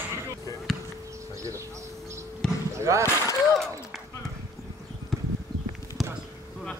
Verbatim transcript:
Tranquilo. Acá.